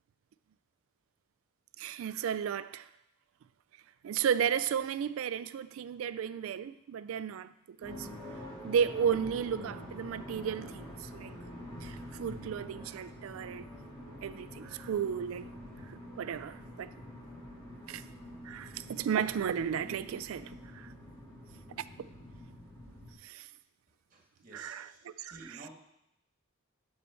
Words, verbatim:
It's a lot. So there are so many parents who think they're doing well, but they're not because they only look after the material things like food, clothing, shelter, and everything, school, and whatever. But it's much more than that, like you said. Yes. See, you know,